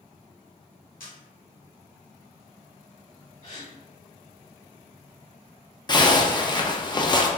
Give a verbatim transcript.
(no speech)